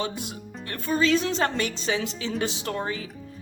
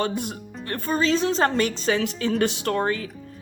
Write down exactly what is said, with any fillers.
for reasons that make sense in the story,